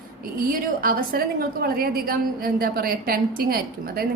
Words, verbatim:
ഈ ഒരു അവസരം നിങ്ങൾക്ക് വളരെയധികം എന്താ പറയുക ടെംപ്റ്റിംഗ് ആയിരിക്കും. അതായത്